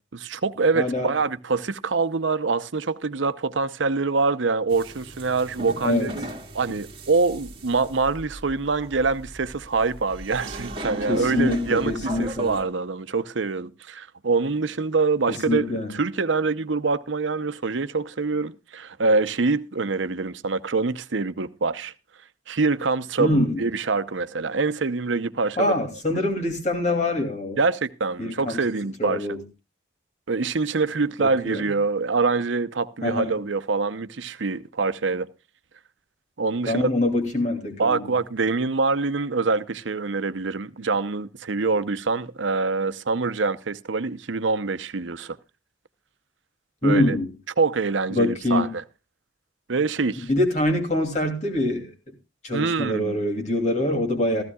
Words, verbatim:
Çok evet Hala bayağı bir pasif kaldılar. Aslında çok da güzel potansiyelleri vardı yani. Orçun Süner vokalleri evet. hani o Ma- Marley soyundan gelen bir sese sahip abi gerçekten yani. Öyle bir Kesinlikle, yanık bir sesi kesinlikle. vardı adamı. Çok seviyordum. Onun dışında başka re- Kesinlikle. Türkiye'den reggae grubu aklıma gelmiyor. Soja'yı çok seviyorum. Ee, şeyi önerebilirim sana. Chronix diye bir grup var. Here Comes Trouble diye bir Hmm. şarkı mesela. En sevdiğim reggae Aa, parçalarından biri. sanırım listemde var ya o. Gerçekten mi? Here Çok Comes sevdiğim the bir parça. Trouble. Böyle işin içine flütler Bakacağım. giriyor. Aranje tatlı bir hal Aha. alıyor falan. Müthiş bir parçaydı. Onun dışında Tamam, ona bakayım ben bak tekrardan. bak Damian Marley'nin özellikle şeyi önerebilirim. Canlı seviyorduysan eee, Summer Jam Festivali iki bin on beş videosu. Böyle Hmm. çok eğlenceli bir sahne. Bakayım. Ve şey Bir de Tiny Concert'te bir çalışmaları hmm, var, öyle videoları var. O da bayağı